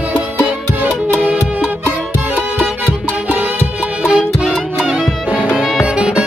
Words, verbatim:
(no speech)